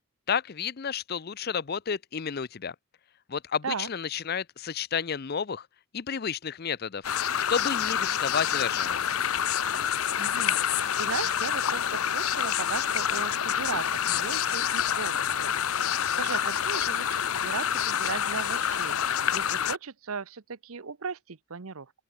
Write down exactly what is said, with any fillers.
Так видно, что лучше работает именно у тебя. Вот обычно Так. начинают с сочетания новых и привычных методов, чтобы не рисковать выражением. Мгм. Ты знаешь, я вот только слышала пока что о сидиратах, надеюсь, что их не пробовала. Скажи, а какие же вот сидираты выбирать для овощей, если хочется все-таки упростить планировку?